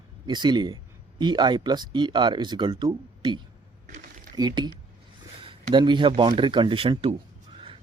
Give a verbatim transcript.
इसीलिए ई आई plus E R is equal to T E T. Then we have boundary condition two.